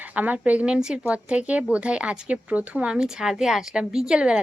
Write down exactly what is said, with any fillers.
আমার প্রেগনেন্সির পর থেকে বোধহয় আজকে প্রথম আমি ছাদে আসলাম বিকেলবেলা।